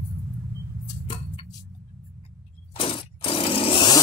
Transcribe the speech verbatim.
(no speech)